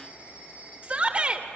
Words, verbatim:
Stop it!